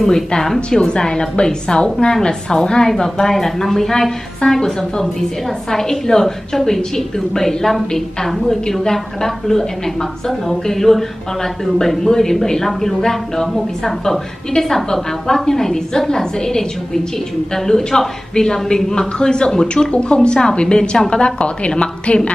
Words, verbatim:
mười tám, chiều dài là bảy mươi sáu, ngang là sáu mươi hai và vai là năm mươi hai. Size của sản phẩm thì sẽ là size ích lờ cho quý anh chị từ bảy mươi lăm đến tám mươi ki lô gam. Các bác lựa em này mặc rất là ok luôn, hoặc là từ bảy mươi đến bảy mươi lăm ki lô gam. Đó, một cái sản phẩm. Những cái sản phẩm áo khoác như này thì rất là dễ để cho quý anh chị chúng ta lựa chọn, vì là mình mặc hơi rộng một chút cũng không sao, vì bên trong các bác có thể là mặc thêm áo